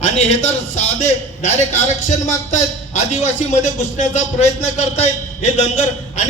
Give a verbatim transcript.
आणि हे तर साधे डायरेक्ट आरक्षण मागतायत, आदिवासी मध्ये घुसण्याचा प्रयत्न करतायत हे धनगर. आणि